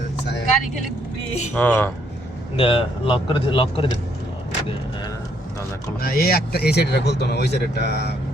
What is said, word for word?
गाडी खाली লক করে লক করে দেন এই একটা এই সাইডটা খুলতো না ওই সাইডটা